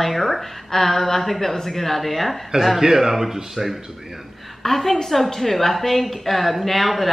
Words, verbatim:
Um, I think that was a good idea. As a um, kid, I would just save it to the end. I think so too. I think uh, now that